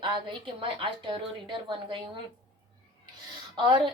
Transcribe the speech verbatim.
आ गई कि मैं आज टेरो रीडर बन गई हूँ। और